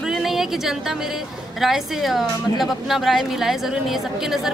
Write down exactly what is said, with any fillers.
जरूरी नहीं है कि जनता मेरे राय से आ, मतलब अपना राय मिलाए, जरूरी नहीं है, सबके नज़र